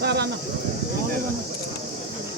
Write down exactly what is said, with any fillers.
Para na.